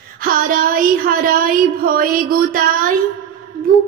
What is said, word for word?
হারাই হারাই ভয়ে গো তাই